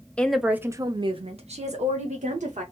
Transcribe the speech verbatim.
In the birth control movement, she has already begun to